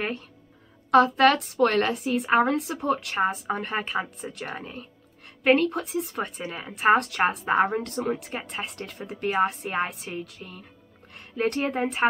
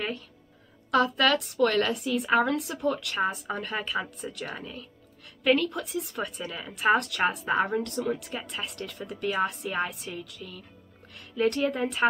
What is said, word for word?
Our third spoiler sees Aaron support Chaz on her cancer journey. Vinny puts his foot in it and tells Chaz that Aaron doesn't want to get tested for the B R C A two gene. Lydia then tells